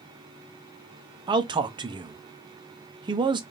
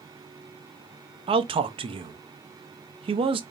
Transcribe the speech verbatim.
I'll talk to you. He was